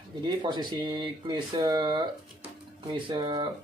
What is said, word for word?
Jadi posisi klise klise